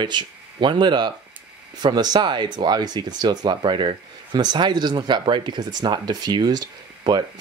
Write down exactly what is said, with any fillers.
which when lit up from the sides, well obviously you can still, it's a lot brighter. From the sides it doesn't look that bright because it's not diffused, but